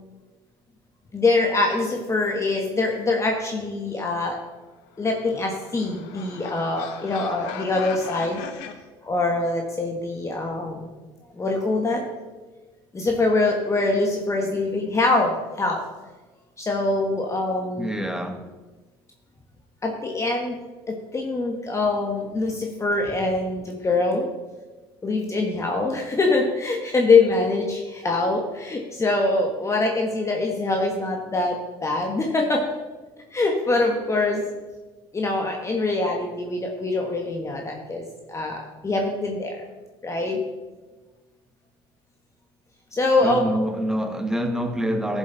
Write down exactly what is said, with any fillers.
Their uh, Lucifer is they're they're actually uh, letting us see the uh, you know uh, the other side, or let's say the um, what do you call that? Lucifer, where, where Lucifer is living hell, hell. So um, Yeah. at the end, I think um, Lucifer and the girl lived in hell and they managed hell. So what I can see there is hell is not that bad. But of course, you know, in reality, we don't we don't really know that because uh, we haven't been there, right? So No, um, no, no. There's no place that